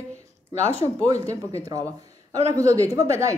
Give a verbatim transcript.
lascia un po' il tempo che trova. Allora cosa ho detto? Vabbè dai,